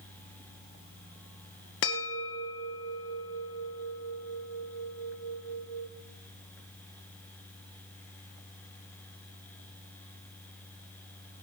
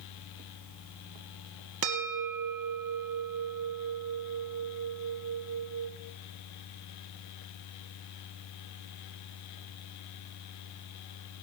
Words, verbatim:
(no speech)